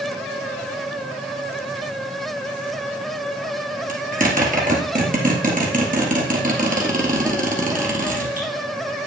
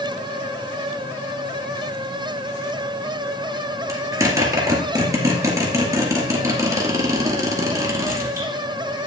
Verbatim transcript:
(no speech)